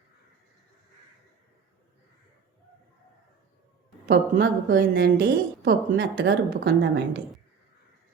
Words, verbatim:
పప్పు మగ్గిపోయిందండి. పప్పు మెత్తగా రుబ్బుకుందామండి.